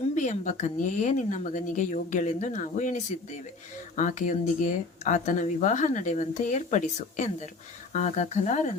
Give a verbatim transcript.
ಕುಂಬಿ ಎಂಬ ಕನ್ಯೆಯೇ ನಿನ್ನ ಮಗನಿಗೆ ಯೋಗ್ಯಳೆಂದು ನಾವು ಎಣಿಸಿದ್ದೇವೆ. ಆಕೆಯೊಂದಿಗೆ ಆತನ ವಿವಾಹ ನಡೆಯುವಂತೆ ಏರ್ಪಡಿಸು ಎಂದರು. ಆಗ ಕಲಾರನು